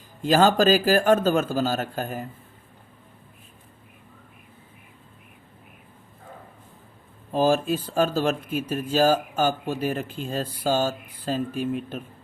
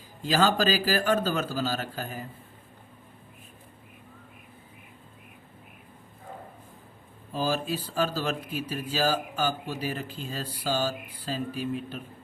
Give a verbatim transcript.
यहाँ पर एक अर्धवर्त बना रखा है। और इस अर्धवर्त की त्रिज्या आपको दे रखी है सात सेंटीमीटर।